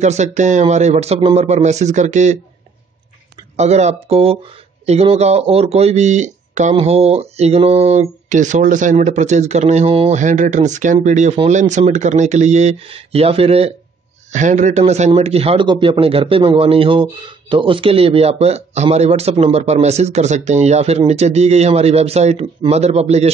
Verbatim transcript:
कर सकते हैं हमारे व्हाट्सएप नंबर पर मैसेज करके। अगर आपको इग्नो का और कोई भी काम हो, इग्नो के सोल्ड असाइनमेंट परचेज करने हो, hand written scan PDF online submit करने के लिए, या फिर हैंड रिटन असाइनमेंट की हार्ड कॉपी अपने घर पे मंगवानी हो, तो उसके लिए भी आप हमारे व्हाट्सएप नंबर पर मैसेज कर सकते हैं, या फिर नीचे दी गई हमारी वेबसाइट मदर पब्लिकेशन